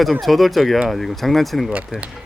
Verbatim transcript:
좀 저돌적이야. 지금 장난치는 것 같아.